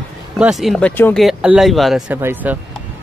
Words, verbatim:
बस इन बच्चों के अल्लाह ही वारिस है भाई साहब।